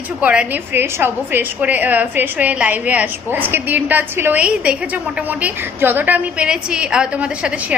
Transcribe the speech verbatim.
কিছু করার নেই, ফ্রেশ হবো, ফ্রেশ করে ফ্রেশ হয়ে লাইভে আসবো। আজকে দিনটা ছিল এই, দেখেছো মোটামুটি যতটা আমি পেরেছি তোমাদের সাথে শেয়ার